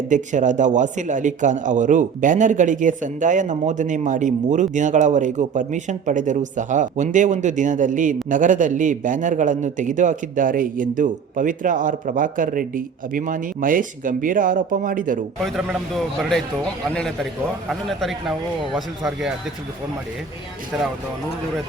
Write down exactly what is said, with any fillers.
ಅಧ್ಯಕ್ಷರಾದ ವಾಸಿಲ್ ಅಲಿ ಖಾನ್ ಅವರು ಬ್ಯಾನರ್ ಗಳಿಗೆ ಸಂದಾಯ ನಮೂದನೆ ಮಾಡಿ ಮೂರು ದಿನಗಳವರೆಗೂ ಪರ್ಮಿಷನ್ ಪಡೆದರೂ ಸಹ ಒಂದೇ ಒಂದು ದಿನದಲ್ಲಿ ನಗರದಲ್ಲಿ ಬ್ಯಾನರ್ ಗಳನ್ನು ತೆಗೆದುಹಾಕಿದ್ದಾರೆ ಎಂದು ಪವಿತ್ರ ಆರ್ ಪ್ರಭಾಕರ್ ರೆಡ್ಡಿ ಅಭಿಮಾನಿ ಮಹೇಶ್ ಗಂಭೀರ ಆರೋಪ ಮಾಡಿದರು. ಪವಿತ್ರ ಮೇಡಮ್ದು ಬರ್ಡೇ ಇತ್ತು ಹನ್ನೆರಡನೇ ತಾರೀಕು ಹನ್ನೊಂದನೇ ತಾರೀಕು ನಾವು ವಾಸಿಲ್ ಸಾರ್ಗೆ ಅಧ್ಯಕ್ಷರಿಗೆ ಫೋನ್ ಮಾಡಿ ಈ ತರ ಒಂದು ನೂರು ನೂರ